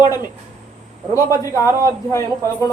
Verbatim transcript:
రుమపత్రిక ఆరో అధ్యాయము పదకొండవ